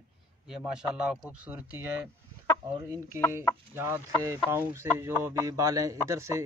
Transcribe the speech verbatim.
ये माशाल्लाह खूबसूरती है। और इनके यहाँ से पाँव से जो भी बाल हैं इधर से